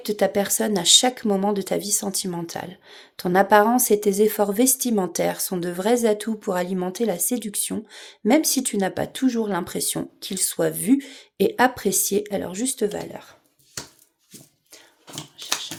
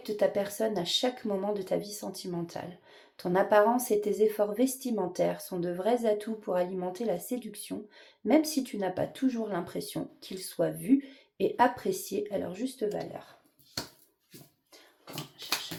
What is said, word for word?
de ta personne à chaque moment de ta vie sentimentale. Ton apparence et tes efforts vestimentaires sont de vrais atouts pour alimenter la séduction, même si tu n'as pas toujours l'impression qu'ils soient vus et appréciés à leur juste valeur. On va chercher